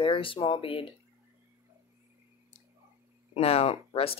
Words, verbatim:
Very small bead. Now, rest